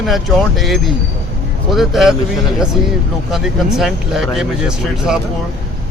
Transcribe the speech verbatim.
चौंठ ए दी ਉਹਦੇ ਤਹਿਤ ਵੀ ਅਸੀਂ ਲੋਕਾਂ ਦੀ ਕੰਸੈਂਟ ਲੈ ਕੇ ਮੈਜਿਸਟ੍ਰੇਟ ਸਾਹਿਬ ਕੋਲ